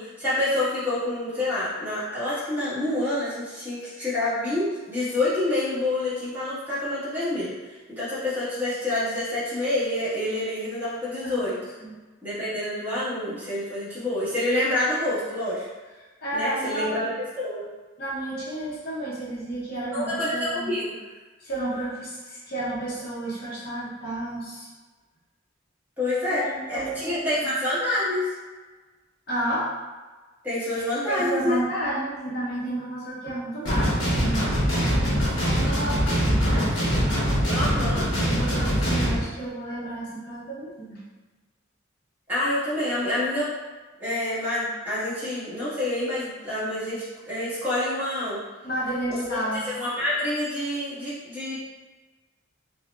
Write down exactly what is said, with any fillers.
Se a pessoa ficou com, sei lá, na, eu acho que na, no ano a gente tinha que tirar vinte, dezoito e meio no boletim para não ficar com a nota vermelha. Então, se a pessoa tivesse tirado dezessete e meio, ele, ele, ele dava para dezoito, dependendo do aluno, se ele foi gente boa. E se ele lembrar do rosto, lógico. É, né? Se ele lembrar da pessoa. Não, não tinha isso também, você dizia que era uma pessoa, se era uma, que era uma pessoa esforçada e tal. Pois é, é tinha, tem suas vantagens. Ah? Tem suas vantagens. Tem suas vantagens, e também tem uma pessoa que é muito baixa. Acho que eu vou lembrar essa própria vida. Ah, eu também. A, a minha, é, mas a gente, não sei aí, mas a gente é, escolhe uma madrinha de sala. Uma madrinha de, de, de